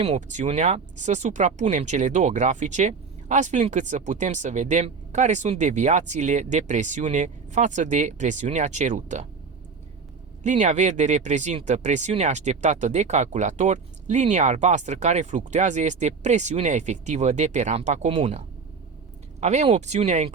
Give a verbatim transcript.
avem opțiunea să suprapunem cele două grafice, astfel încât să putem să vedem care sunt deviațiile de presiune față de presiunea cerută. Linia verde reprezintă presiunea așteptată de calculator, linia albastră care fluctuează este presiunea efectivă de pe rampa comună. Avem opțiunea